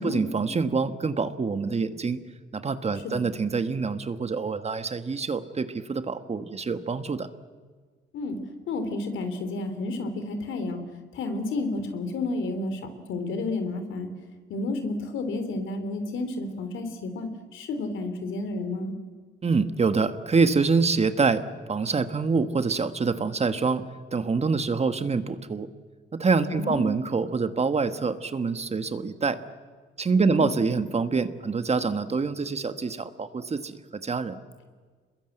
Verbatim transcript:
不仅防眩光，更保护我们的眼睛。哪怕短是的，暂的停在阴凉处，或者偶尔拉一下衣袖，对皮肤的保护也是有帮助的。嗯，那我平时赶时间啊，很少避开太阳，太阳镜和长袖呢也用的少，总觉得有点麻烦。有没有什么特别简单、容易坚持的防晒习惯，适合赶时间的人吗？嗯，有的，可以随身携带防晒喷雾或者小支的防晒霜，等红灯的时候顺便补涂。那太阳镜好的，放门口或者包外侧，出门随手一戴。轻便的帽子也很方便，很多家长呢都用这些小技巧保护自己和家人。